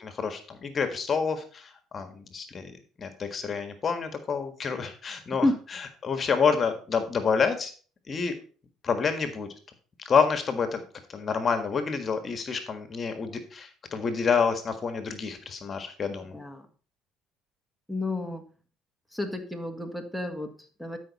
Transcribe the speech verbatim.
или хороших там "Игры престолов", ам, если нет, "Декстера" я не помню такого героя, но вообще можно доб добавлять, и проблем не будет. Главное, чтобы это как-то нормально выглядело и слишком не уде как-то выделялось на фоне других персонажей, я думаю. Да. Но всё-таки в ЛГБТ вот давай